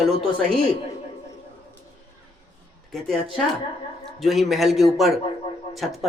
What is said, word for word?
चलो तो सही। कहते अच्छा, जो ही महल के ऊपर छत पर